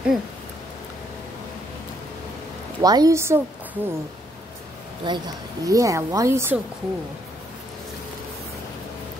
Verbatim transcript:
Mm. Why are you so cool? Like, yeah, why are you so cool?